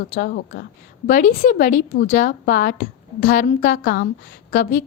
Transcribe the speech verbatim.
सोचा होगा। बड़ी से बड़ी पूजा पाठ धर्म का काम कभी